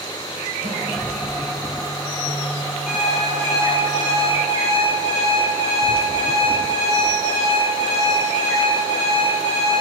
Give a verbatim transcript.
(no speech)